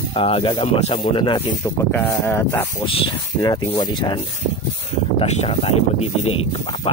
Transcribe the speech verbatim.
uh, gagamasa muna natin ito pagkatapos nating walisan. Tapos saka tayo magdidilig, papa.